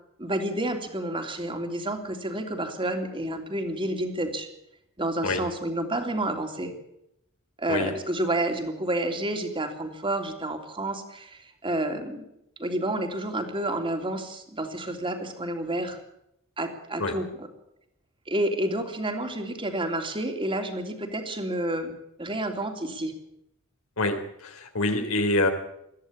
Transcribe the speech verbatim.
valider un petit peu mon marché en me disant que c'est vrai que Barcelone est un peu une ville vintage, dans un Oui, sens où ils n'ont pas vraiment avancé. Heu, oui, parce que je voyage j'ai beaucoup voyagé, j'étais à Francfort, j'étais en France. Hem, au Liban, on est toujours un peu en avance dans ces choses-là parce qu'on est ouvert à à oui, tout. Et et donc finalement, j'ai vu qu'il y avait un marché et là, je me dis: «Peut-être je me réinvente ici». oui, oui et heu